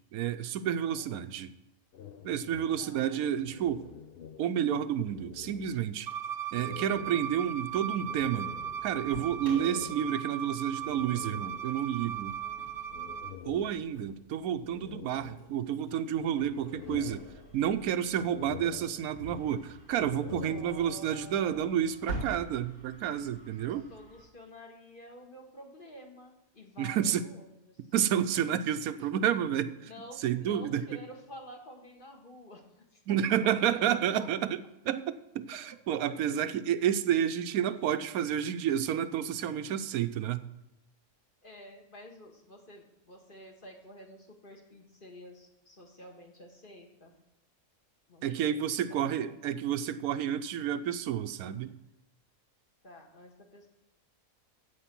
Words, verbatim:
É, super velocidade. É, super velocidade é, tipo, o melhor do mundo. Simplesmente. É, quero aprender um, todo um tema. Cara, eu vou ler esse livro aqui na velocidade da luz, irmão. Eu não ligo. Ou ainda, tô voltando do bar, ou tô voltando de um rolê, qualquer coisa. Não quero ser roubado e assassinado na rua. Cara, eu vou correndo na velocidade da, da luz pra casa, pra casa, entendeu? Solucionaria o meu problema e vários Você outros. solucionaria o seu problema, velho. Não, Sem não dúvida. quero falar com alguém na rua. Pô, apesar que e- esse daí a gente ainda pode fazer hoje em dia, só não é tão socialmente aceito, né? É, mas o- se você, você sair correndo no super speed seria socialmente aceita? Não É que aí sei. você corre, é que você corre antes de ver a pessoa, sabe? Tá, antes da pessoa.